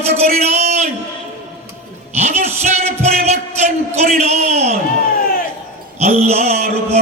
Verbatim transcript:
করি নাই, আদর্শের পরিবর্তন করি নাই, আল্লাহর উপর